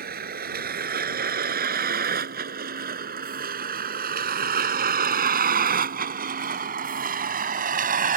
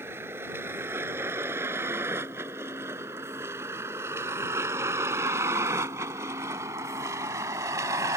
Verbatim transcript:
(no speech)